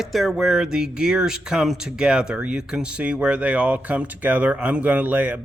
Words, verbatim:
there where the gears come together, you can see where they all come together. I'm going to lay a